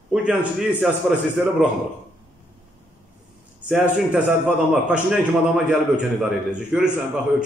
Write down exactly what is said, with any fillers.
Bu gəncliyi siyasi proseslərə buraxmırıq. Siyasi üçün təsadüfi adamlar, Paşinyan kimi adamlar gəlib ölkəni idarə edəcək. Görürsən, bax,